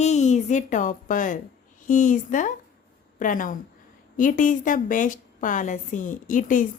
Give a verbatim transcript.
He is a topper. He is the pronoun. It is the best policy. It is